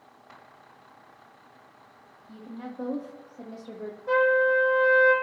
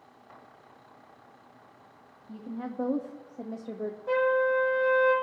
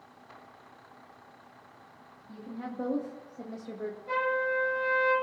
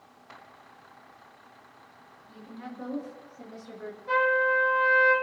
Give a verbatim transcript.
"You can have both," said Mister Bird.